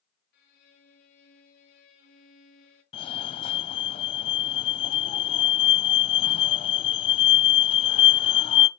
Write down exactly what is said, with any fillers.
(no speech)